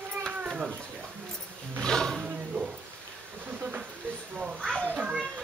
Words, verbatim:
Come on,